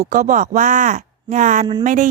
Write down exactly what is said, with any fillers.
ก็บอกว่างานมันไม่ได้